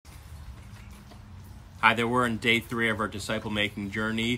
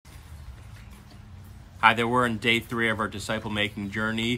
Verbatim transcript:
Hi there, we're on day three of our disciple-making journey.